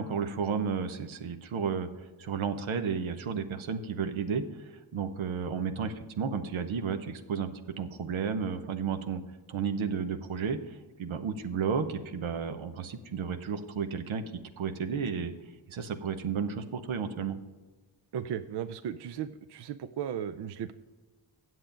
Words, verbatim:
encore le forum, heu, c'est c'est toujours, heu, sur l'entraide et il y a toujours des personnes qui veulent aider. Donc, heu, en mettant effectivement, comme tu as dit, voilà, tu exposes un petit peu ton problème, heu, enfin du moins ton ton idée de de projet et puis, bah, où tu bloques et puis, bah, en principe, tu devrais toujours trouver quelqu'un qui qui pourrait t'aider et et ça, ça pourrait être une bonne chose pour toi éventuellement. OK, non parce que tu sais tu sais pourquoi, heu, je l'ai